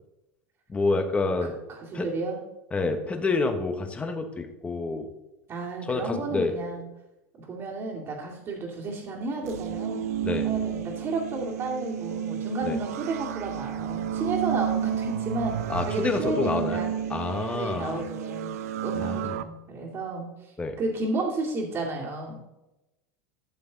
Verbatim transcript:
뭐 약간 가 패 가수들이요? 예 팬들이랑 뭐 같이 하는 것도 있고 아 저는 그런 가수 거는 네. 그냥 보면은 그러니까 가수들도 두세 시간 해야 되잖아요. 해야 네. 되니까 체력적으로 딸리고 네. 중간중간 초대 가수가 나와요. 층에서 나오는 것도 있지만 아 그게 초대 가수가 또 나오나요? 필름이니까 네 아. 나오죠. 또 음. 나오죠. 그래서 네. 그 김범수 씨 있잖아요.